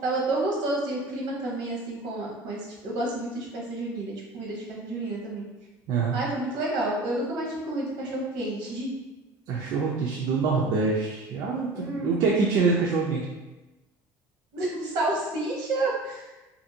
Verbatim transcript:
Tava tão gostoso e o clima também, assim, com, a- com esse tipo. Eu gosto muito de festa junina, de comida de festa junina também. Aham. Ai, foi muito legal. Eu nunca mais tinha comido cachorro quente. Cachorro-quente do Nordeste. Ah, tu- o que é que tinha nesse cachorro-quente? Salsicha?